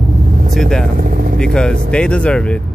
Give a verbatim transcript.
to them because they deserve it.